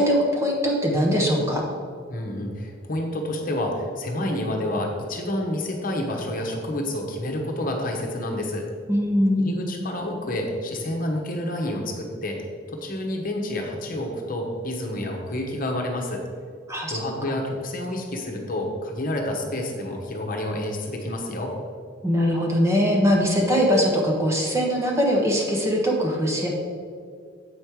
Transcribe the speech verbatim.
のポイントって何でしょうか？うん、ポイントとしては、狭い庭では一番見せたい場所や植物を決めることが大切なんです。うん。入り口から奥へ視線が抜けるラインを作って、途中にベンチや鉢を置くとリズムや奥行きが生まれます。あ、余白やそうか。曲線を意識すると、限られたスペースでも広がりを演出できますよ。なるほどね。まあ見せたい場所とかこう視線の流れを意識すると工夫し